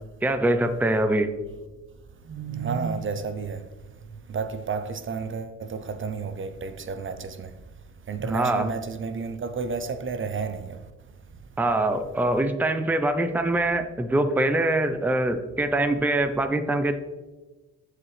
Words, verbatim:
क्या कह सकते हैं अभी। हाँ, जैसा भी है। बाकी पाकिस्तान का तो ख़त्म ही हो गया एक टाइप से अब मैचेस में। इंटरनेशनल हाँ मैचेस में भी उनका कोई वैसा प्लेयर है नहीं अब। हाँ, अ, इस टाइम पे पाकिस्तान में जो पहले अ, के टाइम पे पाकिस्तान के